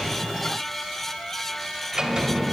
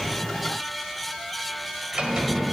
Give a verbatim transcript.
(no speech)